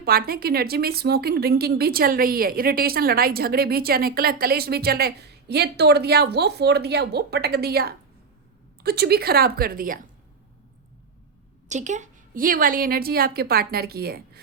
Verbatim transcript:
Partner की energy में smoking drinking भी चल रही है, इरिटेशन लड़ाई झगड़े भी चल रहे हैं, कलह कलेश भी चल रहे हैं, ये तोड़ दिया, वो फोड़ दिया, वो पटक दिया, कुछ भी खराब कर दिया। ठीक है, ये वाली एनर्जी आपके पार्टनर की है।